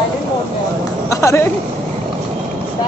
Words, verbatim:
अरे